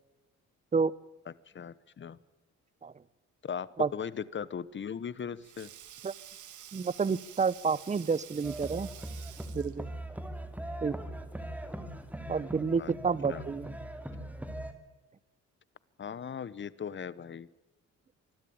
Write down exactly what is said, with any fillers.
तो अच्छा अच्छा। तो आपको तो भाई दिक्कत होती होगी फिर उससे। मतलब इतना पास नहीं, दस किलोमीटर है फिर भी। तो और दिल्ली कितना बढ़ अच्छा। रही है। हाँ ये तो है भाई।